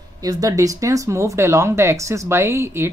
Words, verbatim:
is the distance moved along the axis by its